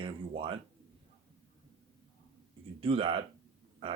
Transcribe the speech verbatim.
if you want. You can do that. Uh,